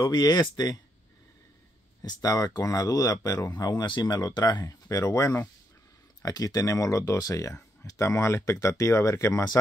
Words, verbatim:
Yo vi este, estaba con la duda, pero aún así me lo traje. Pero bueno, aquí tenemos los doce ya. Estamos a la expectativa a ver qué más sale.